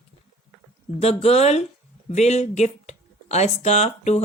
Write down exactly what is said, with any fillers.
The girl will gift a scarf to